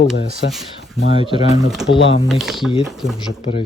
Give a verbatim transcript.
колеса мають реально плавний хід, вже перевіряю.